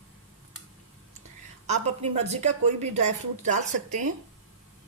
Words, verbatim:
आप अपनी मर्जी का कोई भी ड्राई फ्रूट डाल सकते हैं।